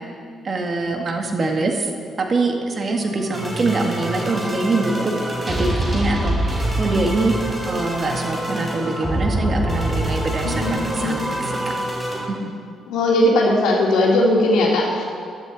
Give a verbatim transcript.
Eee, males bales, tapi saya sebisa mungkin nggak menilai, "Oh dia ini buruk attitude-nya," atau, "Oh dia ini, eee, nggak sopan," atau bagaimana, saya nggak pernah menilai berdasarkan ke sana sih, Kak. Mhm. Oh, jadi pada saat itu aja mungkin ya, Kak?